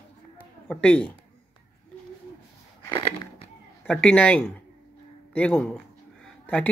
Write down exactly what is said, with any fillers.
forty, thirty nine, देखूँ thirty